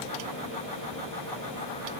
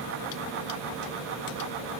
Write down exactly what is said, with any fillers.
(no speech)